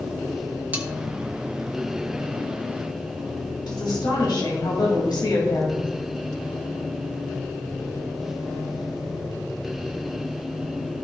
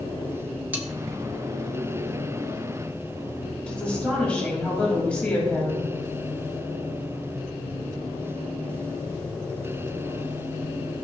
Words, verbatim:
It's astonishing how little we see of him.